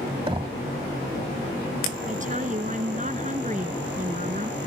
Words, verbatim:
I tell you, I'm not hungry anymore.